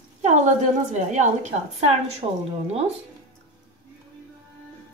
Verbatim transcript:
yağladığınız veya yağlı kağıt sermiş olduğunuz